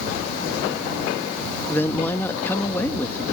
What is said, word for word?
then why not come away with it?